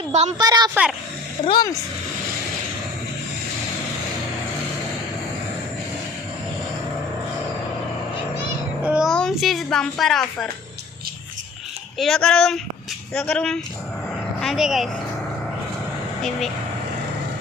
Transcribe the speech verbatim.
Bumper offer rooms rooms is bumper offer. ఇదొక room ఇదొక room అంతే గైస్ ఇవి.